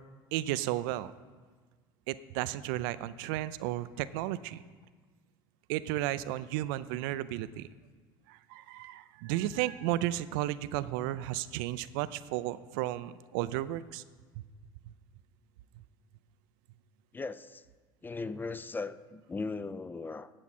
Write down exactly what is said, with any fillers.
ages so well. It doesn't rely on trends or technology, it relies on human vulnerability. Do you think modern psychological horror has changed much for, from older works? Yes, universal neuro-